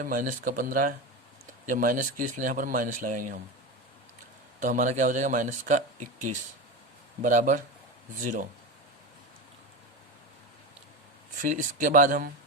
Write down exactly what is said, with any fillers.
Minus का पंद्रह है, जब माइनस की इसलिए यहाँ पर माइनस लगाएंगे हम, तो हमारा क्या हो जाएगा माइनस का इक्कीस बराबर ज़ीरो। फिर इसके बाद हम